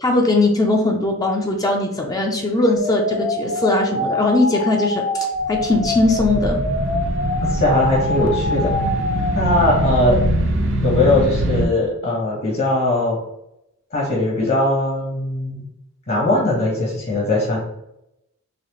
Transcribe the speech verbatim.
他会给你提供很多帮助，教你怎么样去润色这个角色啊什么的。然后一节课就是还挺轻松的，这样还挺有趣的。那呃，有没有就是呃比较大学里面比较难忘的那一件事情呢？在上